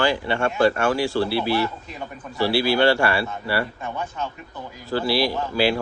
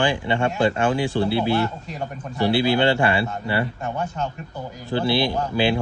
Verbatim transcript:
น้อยนะครับเปิดเอานี่ศูนย์ ดี บี ศูนย์ ดี บี มาตรฐานนะแต่ว่าชาวคริปโตเองชุดนี้เมน